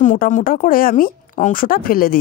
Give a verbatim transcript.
মোটা মোটা করে আমি অংশটা ফেলে দিই।